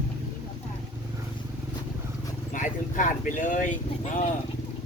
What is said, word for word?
หมายถึงผ่านไปเลยเออ